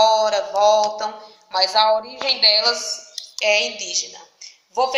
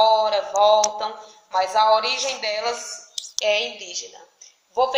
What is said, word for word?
voltam, mas a origem delas é indígena. Vou